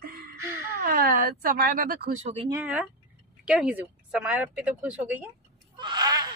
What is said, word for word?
समायरा तो खुश हो गई है यार, क्या हिजू समायरा पे तो खुश हो गई है।